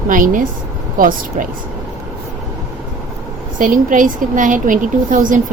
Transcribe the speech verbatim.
Minus cost price. Selling price कितना है twenty two thousand